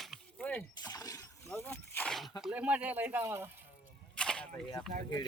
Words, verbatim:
होय बघ लय मजा येईल इथं आम्हाला.